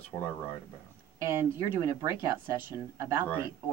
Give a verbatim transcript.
That's what I write about. And you're doing a breakout session about right. the